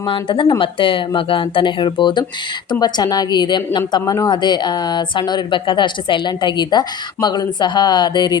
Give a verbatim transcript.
ತಮ್ಮ ಅಂತಂದರೆ ನಮ್ಮ ಅತ್ತೆ ಮಗ ಅಂತಲೇ ಹೇಳ್ಬೋದು. ತುಂಬ ಚೆನ್ನಾಗಿ ಇದೆ. ನಮ್ಮ ತಮ್ಮನೂ ಅದೇ ಸಣ್ಣವ್ರು ಇರಬೇಕಾದ್ರೆ ಅಷ್ಟೇ ಸೈಲೆಂಟಾಗಿದ್ದ. ಮಗಳನ್ನ ಸಹ ಅದೇ ರೀತಿ